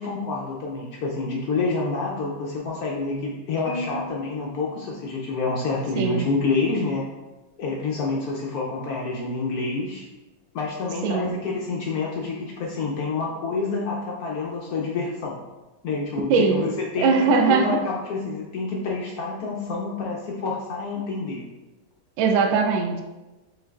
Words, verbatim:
Concordo também, tipo assim, de que o legendado você consegue meio que relaxar também, né, um pouco, se você já tiver um certo nível de Sim. inglês, né, eh, principalmente se você for acompanhar a legenda em inglês, mas também traz Sim. aquele sentimento de que, tipo assim, tem uma coisa atrapalhando a sua diversão, né, tipo, que Sim. você tem que acaba, tipo assim, você tem que prestar atenção pra se forçar a entender. Exatamente.